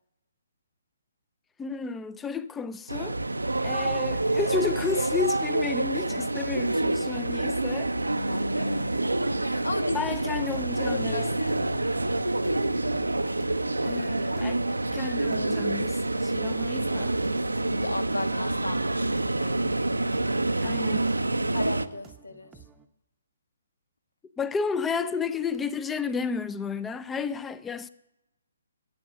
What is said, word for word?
Hımm, çocuk konusu. Eee, çocuk konusunu hiç bilmeyelim. Hiç istemiyorum çünkü şu an niyeyse. Ama Belki bizim anne olunca anlarız. Eee, belki anne olunca anlarız. Şimdi anlamayız da. çünkü alt zaten asla Aynen. karar gösterir. Bakalım hayatındaki de getireceğini bilemiyoruz bu arada. Her, her ya